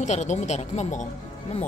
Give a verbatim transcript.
너무 달아 너무 달아. 그만 먹어. 그만 먹어.